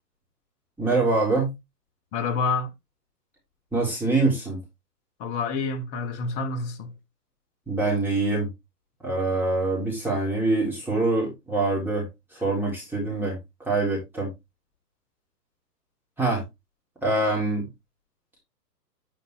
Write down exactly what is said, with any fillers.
Merhaba abi. Merhaba. Nasılsın, iyi misin? Allah iyiyim kardeşim. Sen nasılsın? Ben de iyiyim. Ee, bir saniye bir soru vardı. Sormak istedim de kaybettim. Ha, em,